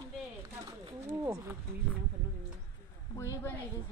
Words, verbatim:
โอ้ปุ๋ยเป็นยังคนนึงปุ๋ยเป็นอะไร